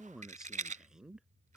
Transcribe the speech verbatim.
I don't want to see him hanged.